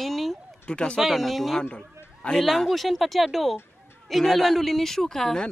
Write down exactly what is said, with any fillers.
Nini? Tutasota na tu handle. Nilangu ushanipatia do. Inyo lwandu linishuka.